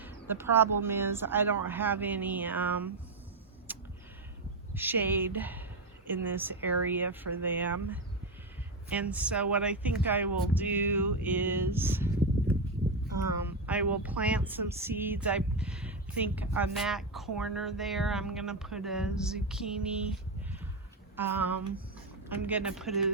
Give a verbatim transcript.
The problem is I don't have any um, shade in this area for them. And so what I think I will do is um, I will plant some seeds. I think on that corner there I'm going to put a zucchini. Um, I'm going to put a